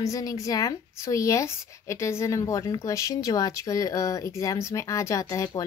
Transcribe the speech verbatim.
It's an exam, so yes, it is an important question जो आजकल exams uh, में आ जाता है